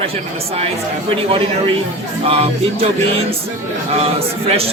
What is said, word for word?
Fresh on the sides, uh, pretty ordinary uh, pinto beans, uh, fresh